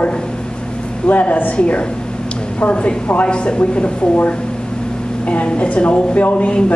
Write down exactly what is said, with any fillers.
led us here. Perfect price that we could afford. And it's an old building, but